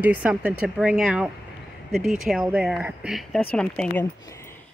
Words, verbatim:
do something to bring out the detail there. That's what I'm thinking.